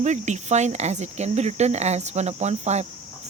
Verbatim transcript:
be defined as, it can be written as one upon five